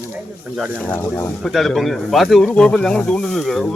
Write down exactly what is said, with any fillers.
പഞ്ചാടി ഞങ്ങൾ പാർട്ടി ഒരു കുഴപ്പമില്ല, ഞങ്ങൾ ചൂണ്ടുന്നു.